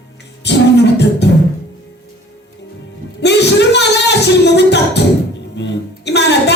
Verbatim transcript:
Cumi na bitatu mu ijuru Imana yashyira mu bitatu. Imana